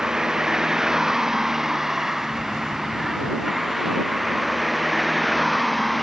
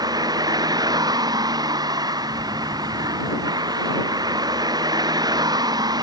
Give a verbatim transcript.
(no speech)